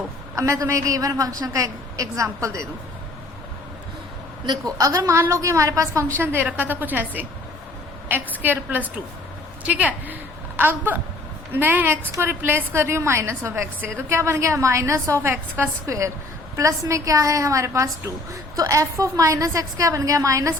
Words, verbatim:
अब मैं तुम्हें एक इवन फंक्शन का एग्जांपल दे दूं। देखो अगर मान लो कि हमारे पास फंक्शन दे रखा था कुछ ऐसे एक्स स्क्वायर प्लस टू, ठीक है। अब मैं एक्स को रिप्लेस कर रही हूँ माइनस ऑफ एक्स से, तो क्या बन गया माइनस ऑफ एक्स का स्क्वायर प्लस में क्या है हमारे पास टू, तो एफ ऑफ माइनस एक्स क्या बन गया माइनस